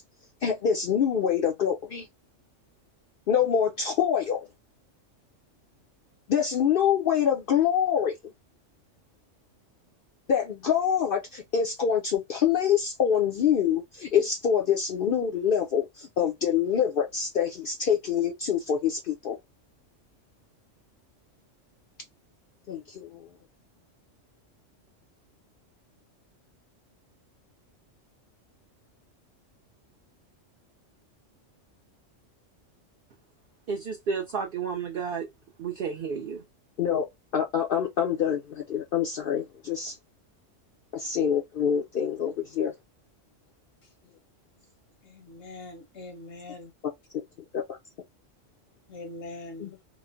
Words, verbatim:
at this new weight of glory. No more toil. This new weight of glory that God is going to place on you is for this new level of deliverance that he's taking you to for his people. Thank you, Lord. Is you still talking, woman of God? We can't hear you. No, I, I, I'm I'm done, my dear. I'm sorry. Just I seen a green thing over here. Amen. Amen. Amen.